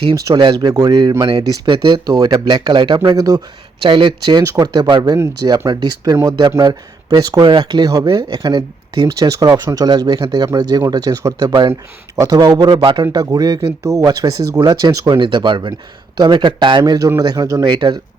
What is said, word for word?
Themes চলে আসবে ঘড়ির মানে ডিসপ্লেতে। তো এটা ব্ল্যাক কালার, এটা আপনারা কিন্তু চাইলে চেঞ্জ করতে পারবেন, যে আপনার ডিসপ্লের মধ্যে আপনার প্রেস করে রাখলেই হবে, এখানে থিমস চেঞ্জ করার অপশন চলে আসবে, এখান থেকে আপনারা যে কোনোটা চেঞ্জ করতে পারেন, অথবা উপরের বাটনটা ঘুরিয়ে কিন্তু ওয়াচ ফেসেসগুলো চেঞ্জ করে নিতে পারবেন। তো আমি একটা টাইমের জন্য দেখানোর জন্য এটা